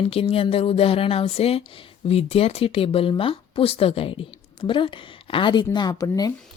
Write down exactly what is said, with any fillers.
એની અંદર ઉદાહરણ આવશે વિદ્યાર્થી ટેબલમાં પુસ્તક આઈડી. બરાબર, આ રીતના આપણને